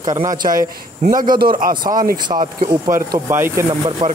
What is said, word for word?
करना चाहे नगद और आसान एक साथ के ऊपर तो बाइक के नंबर पर